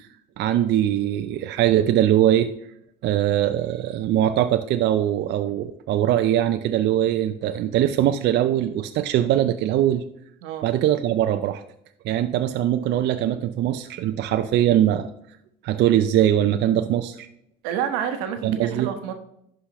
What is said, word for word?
عندي حاجة كده اللي هو ايه، آه، معتقد كده او او او رأي يعني كده اللي هو ايه، انت انت لف في مصر الاول واستكشف بلدك الاول، اه. بعد كده اطلع بره براحتك. يعني انت مثلا ممكن اقول لك اماكن في مصر انت حرفيا ما هتقولي ازاي والمكان ده في مصر. لا انا عارف اماكن فاهم كتير حلوه قصدي؟ في مصر.